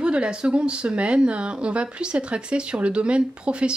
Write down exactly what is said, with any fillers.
Au niveau de la seconde semaine, on va plus être axé sur le domaine professionnel.